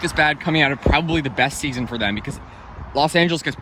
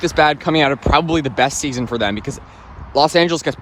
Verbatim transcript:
this bad coming out of probably the best season for them, because Los Angeles gets